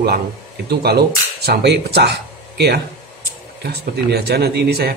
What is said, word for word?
ulang itu kalau sampai pecah. Oke ya, udah seperti ini aja. Nanti ini saya